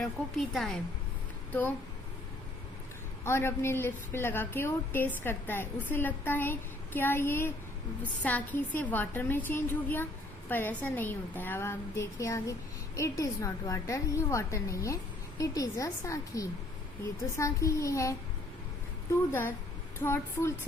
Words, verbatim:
को पीता है तो और अपने लिप्स पे लगा के वो टेस्ट करता है, उसे लगता है क्या ये साखी से वाटर में चेंज हो गया, पर ऐसा नहीं होता है। अब आप देखिए आगे, इट इज नॉट वाटर, ये वाटर नहीं है, इट इज अ साखी, ये तो साखी ही है। To the thoughtful